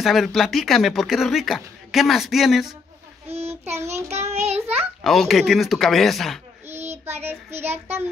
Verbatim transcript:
A ver, platícame, ¿por qué eres rica? ¿Qué más tienes? Mm, también cabeza. Ok, tienes tu cabeza. Y para respirar también.